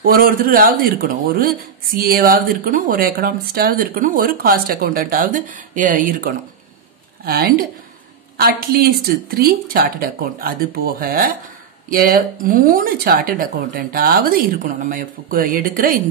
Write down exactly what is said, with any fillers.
ஒரு ஒருத்தராவது இருக்கணும், ஒரு சிஏவாவது இருக்கணும், ஒரு எக்கனாமிஸ்டாவது இருக்கணும், ஒரு காஸ்ட் அக்கௌண்டன்டாவது இருக்கணும். And at least three chartered account, அது போக மூணு சார்ட்டர்ட் அக்கௌண்டன்டாவது இருக்கணும் நம்ம எடுக்கிற